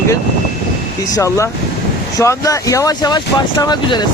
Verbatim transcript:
Bugün inşallah. Şu anda yavaş yavaş başlamak üzere.